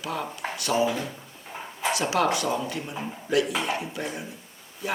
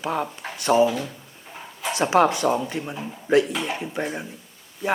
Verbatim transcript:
ภาพสองสภาพสองที่มันละเอียดขึ้นไปแล้วนี่